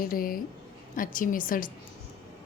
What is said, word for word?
रे आजची मिसळ